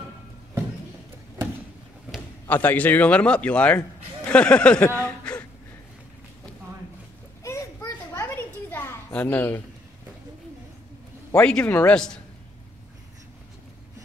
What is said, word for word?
I thought you said you were going to let him up, you liar. No. Fine. It's his birthday. Why would he do that? I know. Why are you giving him a rest?